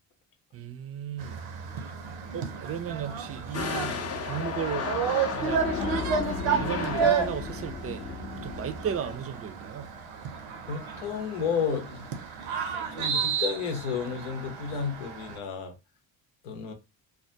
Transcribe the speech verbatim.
음. 어, 그러면 혹시 이 종목을 이번에 썼을 때 보통 나이대가 어느 정도일까요? 보통 뭐 직장에서 어느 정도 부장급이나 또는